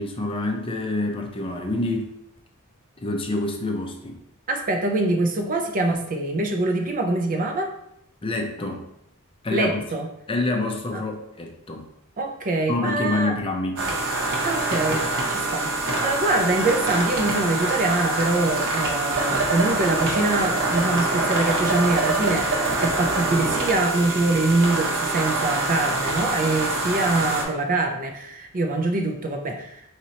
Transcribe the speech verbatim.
sono veramente particolari, quindi ti consiglio questi due posti. Aspetta, quindi questo qua si chiama Stay, invece quello di prima come si chiamava? Letto. Letto. L apostrofo etto. Ok. Sono perché ma... entrambi. Ok. Allora, guarda, interessante, io non sono vegetariana, però eh, comunque la cucina, diciamo, speziale che piace a me alla fine è fattibile sia come ci vuole il noodles senza carne, no? E sia con la carne. Io mangio di tutto, vabbè.